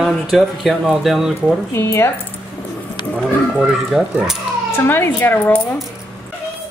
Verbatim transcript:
Times are tough. You counting all down to the quarters? Yep. Well, how many quarters you got there? Somebody's got to roll them.